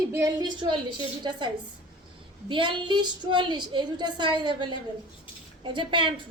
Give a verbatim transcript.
বিয়াল্লিশ চুয়াল্লিশ এই দুটা সাইজ, বিয়াল্লিশ চুয়াল্লিশ এই দুটা সাইজ অ্যাভেলেবেল। এই যে প্যান্ট